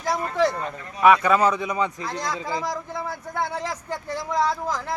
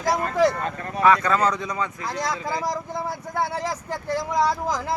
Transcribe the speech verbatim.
काय म्हणतोय अकरा मारुतीला माणसं आणि अकरा मारुतीला माणसं जाणारी असतात त्याच्यामुळे आज वाहणार